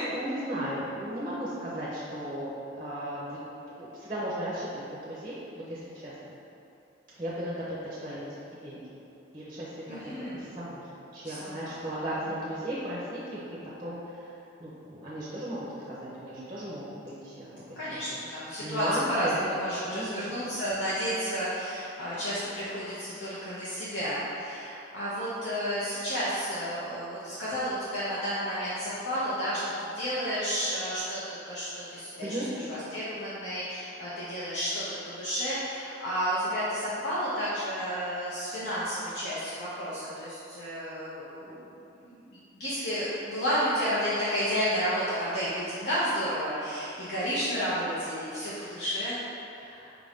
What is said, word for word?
Ну, не знаю, не могу сказать, что, а, вот всегда можно рассчитывать на друзей, вот если честно. Я бы иногда предпочла иметь всё-таки деньги и решать свои проблемы самой, чем, знаешь, полагаться на друзей, просить их, и потом, ну, они же тоже могут отказать, у них же тоже могут быть, э, какие-то Конечно, там ситуация нюансы. по-разному может развернуться. Надеяться, а, часто приходится только на себя. А вот, э, сейчас, э, вот ты сказала, у тебя на данный момент совпало, да, что ты делаешь, э, что-то, что ты себя Мгм. чувствуешь востребованной, а, ты делаешь что-то по душе. А у тебя это совпало также, э, с финансовой частью вопроса? То есть, э, если была ли у тебя вот эта такая идеальная работа, когда и на деньгах здорово, и горишь на работе, и всё по душе?